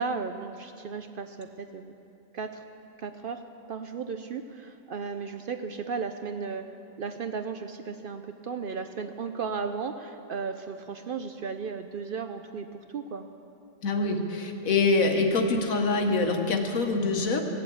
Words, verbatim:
Là, heu, bon, je dirais, je passe, heu, peut-être, heu, quatre 4 heures par jour dessus, heu, mais je sais que, je sais pas, la semaine, heu, la semaine d'avant, j'ai aussi passé un peu de temps, mais la semaine encore avant, heu, f franchement, j'y suis allée, heu, deux heures en tout et pour tout, quoi. Ah oui et et quand tu travailles, alors quatre heures ou deux heures?